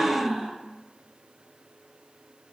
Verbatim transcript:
(no speech)